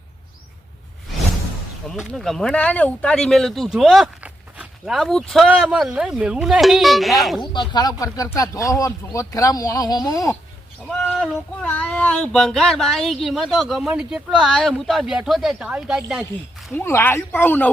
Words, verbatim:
અમુક ને ગમણા ને ઉતારી મેલું તું જો લાવું છે મને મેળવું નહીં હું બખાડો કર કરતા જો આમ જોત ખરા મોણો હોમો અમાર લોકો આયા ભંગાર બાઈ કિંમત તો ગમણ કેટલો આયો હું તો બેઠો તે ચાવી કાઢી નાખી હું લાવી પાઉં